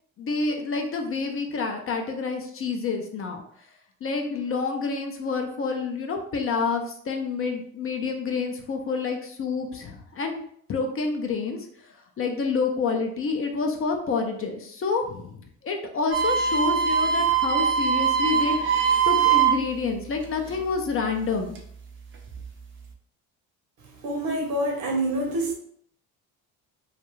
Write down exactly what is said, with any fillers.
They like the way we cra- categorize cheeses now. Like long grains were for, you know, pilavs, then mid medium grains for for like soups, and broken grains, like the low quality, it was for porridges. So it also shows, you know, that how seriously they took ingredients. Like nothing was random. Oh my god, and you know this